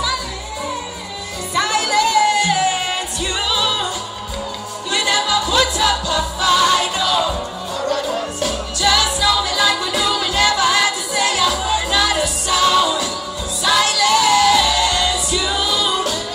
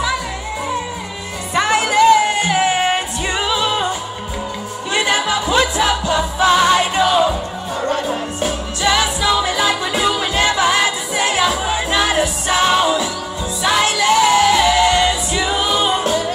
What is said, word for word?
Silence you. You never put up a fight, no. Just know me like we do. We never had to say a word, not a sound.